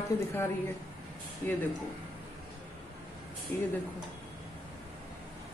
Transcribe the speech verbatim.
के दिखा रही है। ये देखो, ये देखो,